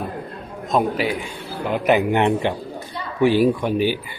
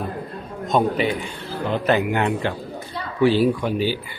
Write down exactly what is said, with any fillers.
ฮ่องเต้เขาแต่งงานกับผู้หญิงคนนี้